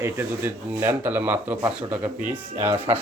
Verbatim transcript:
এটা যদি নেন তাহলে মাত্র পাঁচশো টাকা পিস,